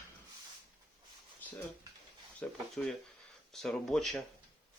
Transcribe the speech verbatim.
Все, все працює, все робоче,